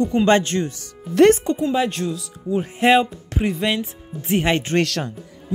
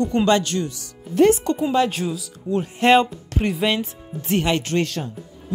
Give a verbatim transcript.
Cucumber juice. This cucumber juice will help prevent dehydration.